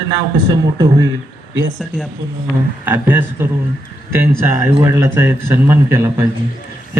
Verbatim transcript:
नाव कसं मोठं होईल यासाठी आपण अभ्यास करून त्यांचा आईवडिलाचा एक सन्मान केला पाहिजे.